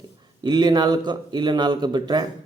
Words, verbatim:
ಇಲ್ಲಿ ನಾಲ್ಕು ಇಲ್ಲಿ ನಾಲ್ಕು ಬಿಟ್ಟರೆ